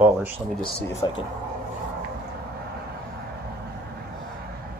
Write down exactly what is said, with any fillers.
Polish. Let me just see if I can.